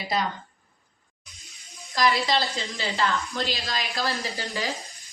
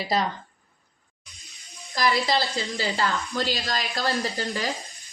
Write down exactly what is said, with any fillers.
കേട്ടാ കറി തിളച്ചിട്ടുണ്ട് കേട്ടാ. മുരിങ്ങക്കായൊക്കെ വെന്തിട്ടുണ്ട്.